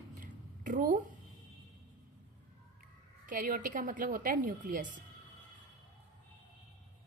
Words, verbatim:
True karyotic का मतलब होता है न्यूक्लियस।